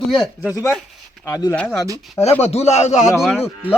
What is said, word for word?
તું એ જસુભાઈ આદુ લાવ્યો આદુ અરે બધું લાવ્યો તો આદુ